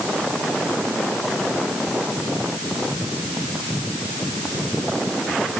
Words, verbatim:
(no speech)